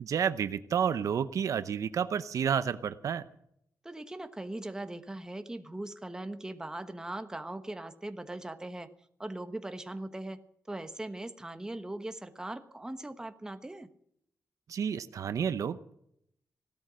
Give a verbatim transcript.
जैव विविधता और लोगों की आजीविका पर सीधा असर पड़ता है। तो देखिए ना, कई जगह देखा है कि भूस्खलन के बाद ना गांव के रास्ते बदल जाते हैं और लोग भी परेशान होते हैं। तो ऐसे में स्थानीय लोग या सरकार कौन से उपाय अपनाते हैं? जी, स्थानीय लोग